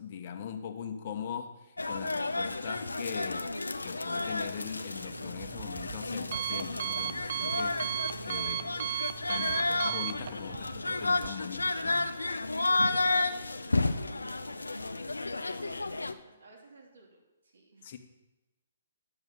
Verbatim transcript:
digamos, un poco incómodos con las respuestas que, que pueda tener el, el doctor en ese momento hacia el paciente, ¿no? Que me imagino que, que tanto respuestas bonitas como otras respuestas no tan bonitas, ¿no? A veces es duro, sí. Sí.